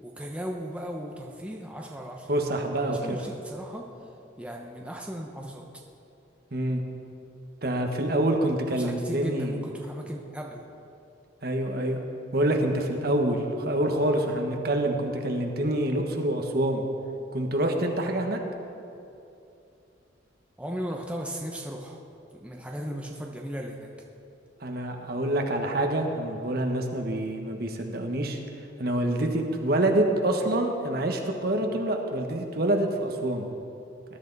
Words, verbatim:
وكجو بقى وترفيه عشرة على عشرة. فسح بقى شرم وكده. الشيخ بصراحة يعني من أحسن المحافظات. امم انت في الاول كنت فسح كتير جدا، كلمتني. ممكن تروح أماكن أبعد. ايوه ايوه، بقول لك انت في الاول اول خالص واحنا بنتكلم كنت كلمتني الاقصر واسوان، كنت رحت انت حاجه هناك؟ عمري ما رحتها بس نفسي أروحها، من الحاجات اللي بشوفها الجميلة اللي هناك. انا اقول لك على حاجه أنا بقولها الناس ما, بي... ما بيصدقونيش. انا والدتي اتولدت اصلا، انا عايش في القاهره طول الوقت، والدتي اتولدت في اسوان.